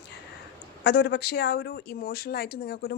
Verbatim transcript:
അതൊരു പക്ഷേ ആ ഒരു ഇമോഷണലായിട്ട് നിങ്ങൾക്കൊരു